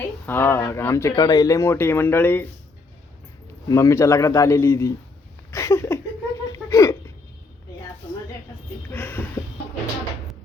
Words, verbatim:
हा आमची कढई लय मोठी मंडळी, मम्मीच्या लग्नात आलेली ती.